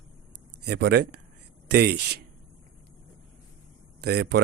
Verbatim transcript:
এরপরে তেইশ, তো এরপরে